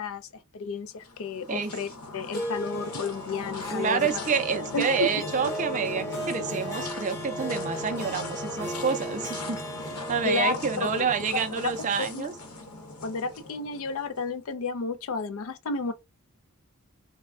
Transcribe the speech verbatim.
las experiencias que ofrece el calor colombiano. Claro, es que, es que de hecho que a medida que crecemos creo que es donde más añoramos esas cosas. A medida que uno le va llegando los años. Cuando era pequeña yo la verdad no entendía mucho, además hasta me